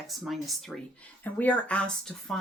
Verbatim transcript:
x minus three. And we are asked to find